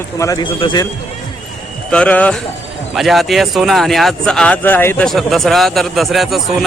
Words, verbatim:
तुम्हाला दिसत असेल. तर माझ्या हाती आहे सोना आणि आज आज आहे दस दसरा. तर दसऱ्याचं सोनं